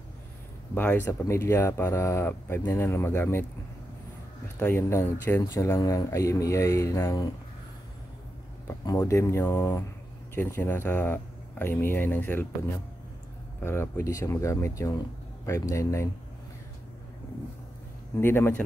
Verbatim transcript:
bahay sa pamilya para five nine nine na magamit. Basta yun lang, change nyo lang ng I M E I ng modem nyo, change nyo lang sa I M E I ng cellphone nyo para pwede siyang magamit yung five nine nine. Hindi naman siya